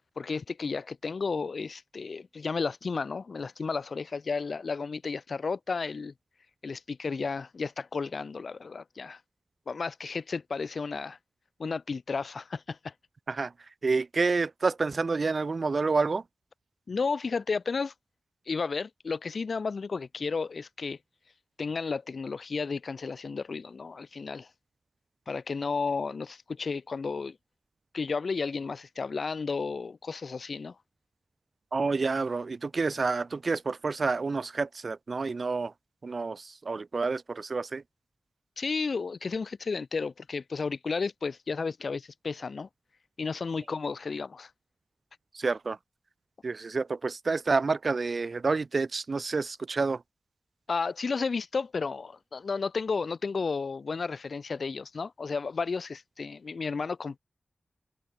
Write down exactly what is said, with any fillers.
porque este que ya que tengo, este, pues ya me lastima, ¿no? Me lastima las orejas, ya la, la gomita ya está rota, el, el speaker ya, ya está colgando, la verdad, ya. Más que headset parece una, una piltrafa. Ajá. ¿Y qué estás pensando ya en algún modelo o algo? No, fíjate, apenas iba a ver. Lo que sí, nada más lo único que quiero es que tengan la tecnología de cancelación de ruido, ¿no? Al final, para que no, no se escuche cuando que yo hable y alguien más esté hablando, cosas así, ¿no? Oh, ya, bro. Y tú quieres, a, tú quieres por fuerza unos headset, ¿no? Y no unos auriculares, por decirlo así. Sí, o que sea un headset entero, porque pues auriculares, pues ya sabes que a veces pesan, ¿no? Y no son muy cómodos, que digamos. Cierto. Sí, sí, cierto. Pues está esta marca de Logitech, no sé si has escuchado. Ah, sí los he visto, pero no, no, no tengo, no tengo buena referencia de ellos, ¿no? O sea, varios, este, mi, mi hermano